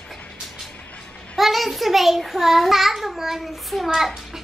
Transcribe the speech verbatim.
What is the bacon? I'll have the one and see what